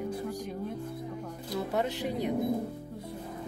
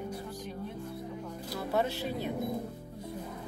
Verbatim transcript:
Смотри, нет. Ну, опарышей нет.